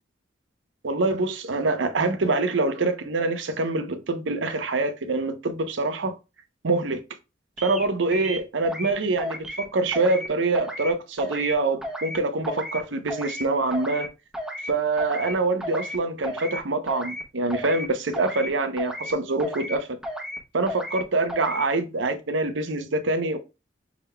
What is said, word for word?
والله بص، انا هكدب عليك لو قلت لك ان انا نفسي اكمل بالطب لاخر حياتي، لان الطب بصراحه مهلك. فانا برضو ايه، انا دماغي يعني بتفكر شويه بطريقه بطريقه اقتصاديه، او ممكن اكون بفكر في البيزنس نوعا ما. فانا والدي اصلا كان فاتح مطعم يعني فاهم، بس اتقفل يعني, يعني حصل ظروف واتقفل. فانا فكرت ارجع اعيد اعيد بناء البيزنس ده تاني.